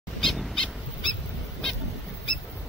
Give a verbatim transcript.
(no speech)